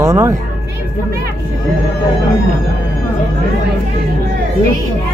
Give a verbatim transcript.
Illinois.